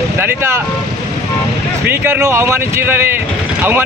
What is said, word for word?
దళిత స్పీకర్ను అవమానించారని అవమాని